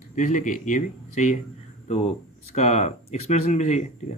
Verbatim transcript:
तो इसलिए कि ये भी सही है, तो इसका एक्सप्रेशन भी सही है, ठीक है।